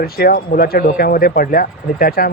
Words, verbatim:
वर्षीय मुलाच्या डोक्यामध्ये पडल्या आणि त्याच्या